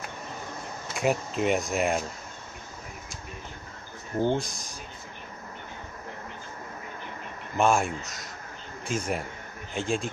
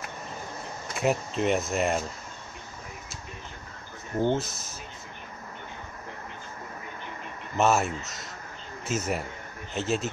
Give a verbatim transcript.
kétezer-húsz május tizenegyedike